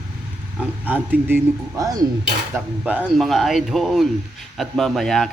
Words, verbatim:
ang ating dinuguan, takban mga idol. At mamaya